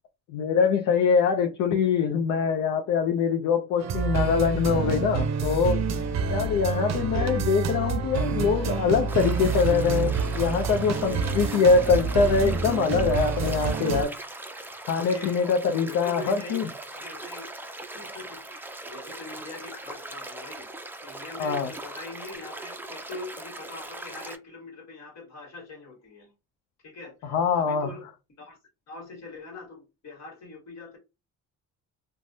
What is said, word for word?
मेरा भी सही है यार। एक्चुअली मैं यहाँ पे अभी मेरी जॉब पोस्टिंग नागालैंड में हो गई ना, तो यार यहाँ पे मैं देख रहा हूँ कि यार लोग अलग तरीके से रह रहे हैं। यहाँ का जो संस्कृति है, कल्चर है, एकदम अलग है अपने यहाँ से यार। खाने पीने का तरीका, हर चीज़। हाँ। पता ही नहीं यहाँ पे सबसे मुझे पता होगा कि हर एक किलोमीटर पे यहाँ पे भाषा चेंज होती है। ठीक है। हाँ अभी तो हाँ। नॉर्थ नॉर्थ से चलेगा ना तो बिहार से यूपी जाते